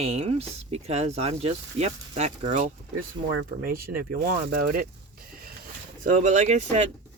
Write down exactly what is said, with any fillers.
names because I'm just, yep, that girl. There's some more information if you want about it. So, but like I said,